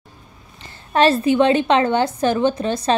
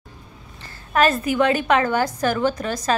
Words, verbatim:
आज दिवाळी पाडवा सर्वत्र साजरा